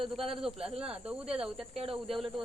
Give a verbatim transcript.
दुकानात झोपला असेल ना, तर उद्या जाऊ, त्यात काय एवढं उद्या उलट